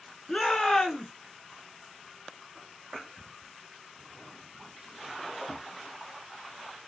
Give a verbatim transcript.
(no speech)